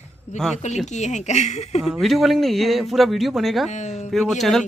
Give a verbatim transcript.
Video calling किए हैं क्या? वीडियो कॉलिंग नहीं, ये पूरा वीडियो बनेगा, फिर वो चैनल